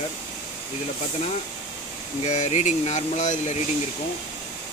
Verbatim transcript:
இதில் பார்த்தோன்னா இங்கே ரீடிங் நார்மலாக இதில் ரீடிங் இருக்கும்.